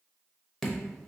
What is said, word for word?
(no speech)